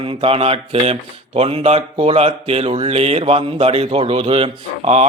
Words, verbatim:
தனக்கு தொண்ட குலத்தில் உள்ளீர் வந்தடி தொழுது